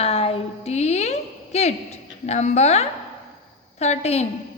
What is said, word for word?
I T kit. Number thirteen.